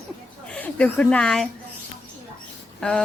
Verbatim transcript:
ดูคุณนาย